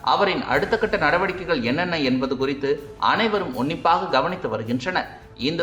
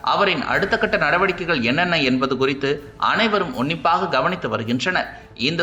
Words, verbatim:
அவரின் அடுத்த கட்ட நடவடிக்கைகள் என்னென்ன என்பது குறித்து அனைவரும் உன்னிப்பாக கவனித்து வருகின்றனர். இந்த